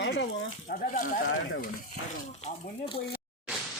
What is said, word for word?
മുന്നേ പോയി